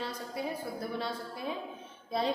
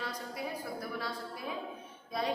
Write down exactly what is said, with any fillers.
बना सकते हैं, शुद्ध बना सकते हैं। यानी